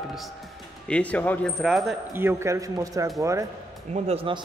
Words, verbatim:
Esse é o hall de entrada e eu quero te mostrar agora uma das nossas